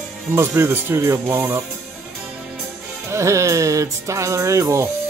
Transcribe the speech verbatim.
It must be the studio blown up. Hey, it's Tyler Abel.